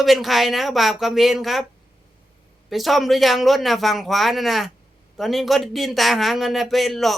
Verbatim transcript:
เป็นใครนะบาปกรรมเวรครับไปซ่อมหรือยังรถนะฝั่งขวานั่นนะตอนนี้ก็ดิ้นตายหาเงินนะไปหลอก